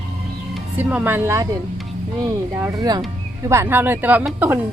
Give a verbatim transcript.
ซิมมามันลาเด่นนี่ดาวเรืองคือบ้านเฮาเลยแต่ว่ามันต้น